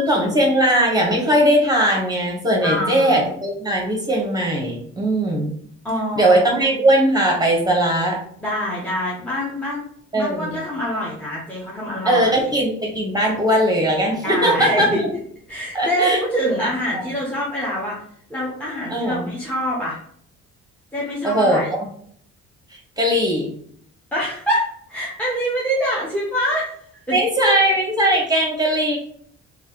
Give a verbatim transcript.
ของเชียงรายอย่าไม่ค่อยได้ทานไงส่วนใหญ่อ่เจ๊อาจจะาไปทานที่เชียงใหม่อืมอ๋อเดี๋ยวไว้ต้องให้อ้วนพาไปสละได้ได้บ้านบ้านเบ้านอ้วนก็ออทำอร่อยนะเจเขาทำอเออร่อยก็กินไปกินบ้านอ้วนเลยแล้วกันได้เจ๊พูดถึงอาหารที่เราชอบไปแล้วอะเราอาหารเอที่เราไม่อชอบอะเจ๊ไม่ชโอ้โหอบอะไรกะหรี่ อันนี้ไม่ได้ด่าใช่ปะไม่ใช่ไม่ใช่แกงกะหรี่